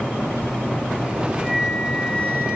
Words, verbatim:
(no speech)